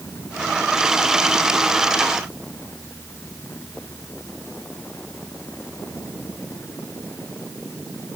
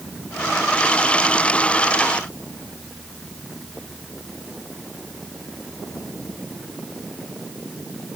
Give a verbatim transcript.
(no speech)